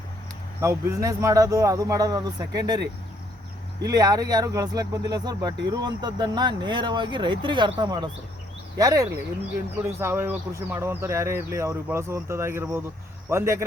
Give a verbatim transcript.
ನಾವು ಬಿಸ್ನೆಸ್ ಮಾಡೋದು ಅದು ಮಾಡೋದು ಅದು ಸೆಕೆಂಡರಿ. ಇಲ್ಲಿ ಯಾರಿಗೆ ಯಾರು ಗಳಿಸ್ಲಕ್ಕೆ ಬಂದಿಲ್ಲ ಸರ್. ಬಟ್ ಇರುವಂಥದ್ದನ್ನು ನೇರವಾಗಿ ರೈತರಿಗೆ ಅರ್ಥ ಮಾಡೋ ಸರ್. ಯಾರೇ ಇರಲಿ, ಇನ್ಕ್ಲೂಡಿಂಗ್ ಸಾವಯವ ಕೃಷಿ ಮಾಡುವಂಥವ್ರು ಯಾರೇ ಇರಲಿ, ಅವ್ರಿಗೆ ಬಳಸುವಂಥದ್ದಾಗಿರ್ಬೋದು. ಒಂದು ಎಕರೆ